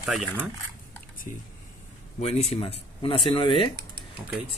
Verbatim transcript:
talla, ¿no? Sí. Buenísimas. Una C nueve E. Ok.